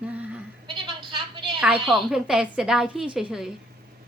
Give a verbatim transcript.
นะคะไม่ได้บังคับไม่ได้ขายของเพียงแต่เสียดายที่เฉยๆ